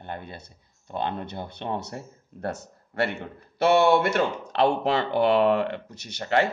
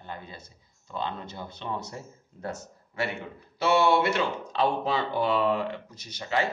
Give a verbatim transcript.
એટલે આવી જશે. તો આનો જવાબ શું આવશે? દસ. Very good. તો મિત્રો આવું પણ પૂછી શકાય